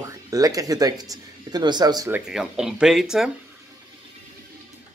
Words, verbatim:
Lekker gedekt. Dan kunnen we zelfs lekker gaan ontbijten.